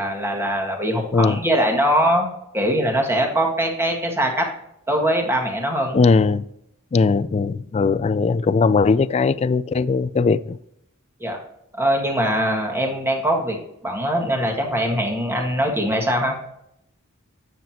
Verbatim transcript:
là là là bị hụt hẫng, ừ. với lại nó kiểu như là nó sẽ có cái cái cái xa cách đối với ba mẹ nó hơn. Ừ. Ừ, ừ, ừ, anh nghĩ anh cũng đồng ý với cái cái cái cái việc. Dạ. Ờ, nhưng mà em đang có việc bận á, nên là chắc là em hẹn anh nói chuyện lại sau ha.